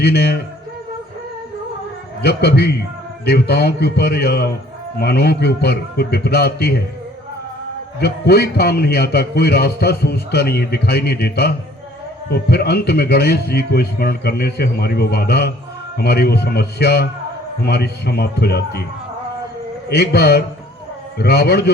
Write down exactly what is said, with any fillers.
जी ने जब कभी देवताओं के ऊपर या मानवों के ऊपर कोई विपदा आती है, जब कोई काम नहीं आता, कोई रास्ता सूझता नहीं है, दिखाई नहीं देता, तो फिर अंत में गणेश जी को स्मरण करने से हमारी वो बाधा, हमारी वो समस्या हमारी समाप्त हो जाती है। एक बार रावण जो